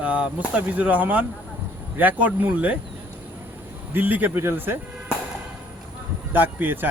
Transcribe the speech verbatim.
Mustafizur Rahman record মূল্যে দিল্লি ক্যাপিটালসে ডাক পেয়েছে।